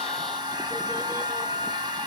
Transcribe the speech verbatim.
(no speech)